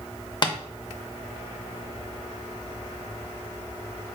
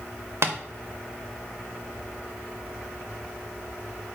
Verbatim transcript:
(no speech)